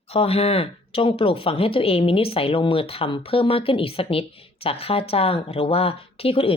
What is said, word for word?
ข้อห้าจงปลูกฝังให้ตัวเองมีนิสัยลงมือทำเพิ่มมากขึ้นอีกสักนิดจากค่าจ้างหรือว่าที่คนอื่น